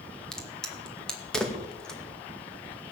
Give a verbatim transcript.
(no speech)